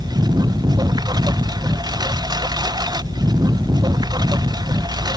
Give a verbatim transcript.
(no speech)